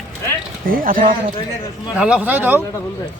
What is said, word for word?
এই আঠারো আঠারো ঢালা খসাই দাও